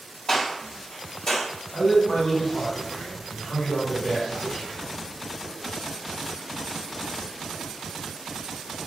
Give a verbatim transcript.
I lit my little pot and hung it on the back.